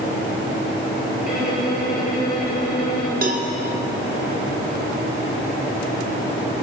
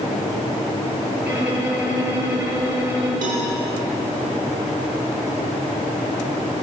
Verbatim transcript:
(no speech)